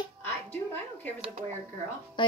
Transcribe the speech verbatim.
I, dude, I don't care if it's a boy or a girl. I